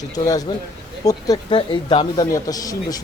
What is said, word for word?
চলে আসবেন প্রত্যেকটা এই দামি দামি এত সুন্দর